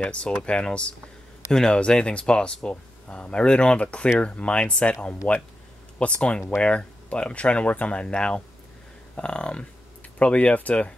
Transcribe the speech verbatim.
Get solar panels. Who knows? Anything's possible. Um, I really don't have a clear mindset on what what's going where, but I'm trying to work on that now. Um, probably have to